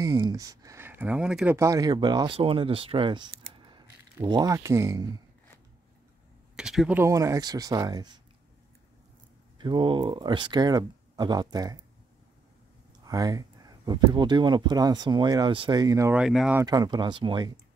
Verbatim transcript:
things. And I want to get up out of here, but I also wanted to stress walking. Because people don't want to exercise. People are scared of, about that. Alright? But people do want to put on some weight. I would say, you know, right now I'm trying to put on some weight.